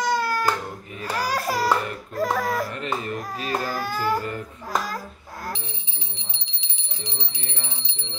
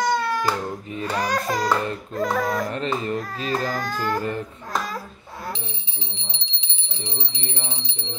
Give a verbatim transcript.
Yogi Ram Suraj Kumar Yogi Ram Suraj Kumar Yogi Ram Suraj